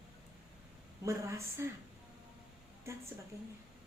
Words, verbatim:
merasa dan sebagainya.